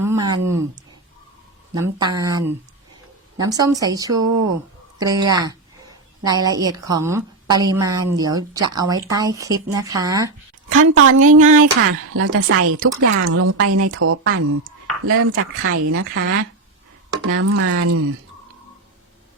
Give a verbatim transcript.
น้ำมันน้ำตาลน้ำส้มสายชูเกลือรายละเอียดของปริมาณเดี๋ยวจะเอาไว้ใต้คลิปนะคะขั้นตอนง่ายๆค่ะเราจะใส่ทุกอย่างลงไปในโถปั่นเริ่มจากไข่นะคะน้ำมัน